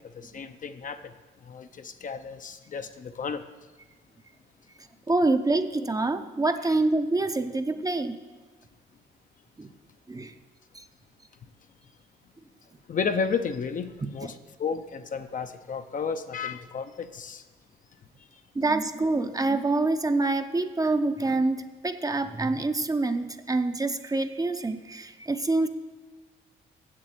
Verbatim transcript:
But the same thing happened. Now it just gathers dust in the corner. Oh, you play guitar? What kind of music did you play? A bit of everything, really. Mostly folk and some classic rock covers, nothing too complex. That's cool. I have always admired people who can pick up an instrument and just create music. It seems